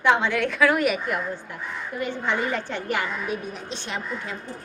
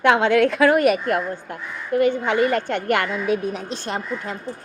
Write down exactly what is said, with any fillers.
তো আমাদের এখানেও একই অবস্থা। তো বেশ ভালোই লাগছে, আজকে আনন্দের দিন, আজকে শ্যাম্পু ট্যাম্পু